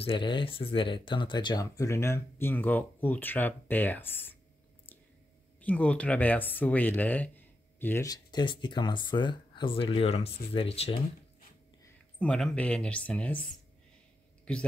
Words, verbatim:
Üzere sizlere tanıtacağım ürünüm Bingo Ultra Beyaz. Bingo Ultra Beyaz sıvı ile bir test yıkaması hazırlıyorum sizler için. Umarım beğenirsiniz. Güzel